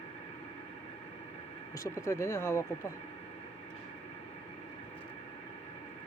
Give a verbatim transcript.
Gusto pa talaga niya, hawak ko pa.